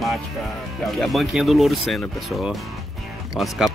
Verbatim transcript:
Aqui a banquinha do Louro Senna, pessoal. As capas